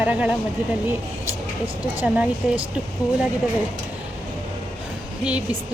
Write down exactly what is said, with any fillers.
ಮರಗಳ ಮಧ್ಯದಲ್ಲಿ ಎಷ್ಟು ಚೆನ್ನಾಗಿದೆ, ಎಷ್ಟು ಕೂಲಾಗಿದೆ. ಈ ಬಿಸಿಲು